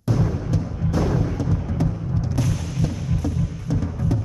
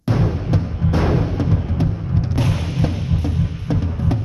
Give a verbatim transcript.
(no speech)